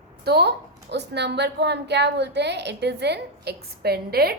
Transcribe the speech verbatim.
तो उस नंबर को हम क्या बोलते हैं, इट इज इन एक्सपेंडेड